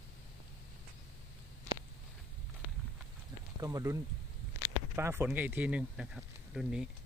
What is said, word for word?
ก็มาลุ้นฟ้าฝนกันอีกทีนึงนะครับรุ่นนี้